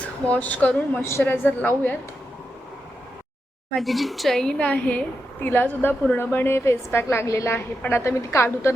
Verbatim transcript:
Wash करून moisturiser लावूयात. माझी जी चैन आहे तिला सुद्धा पूर्णपणे फेस पॅक लागलेला आहे, पण आता मी ती काढू तर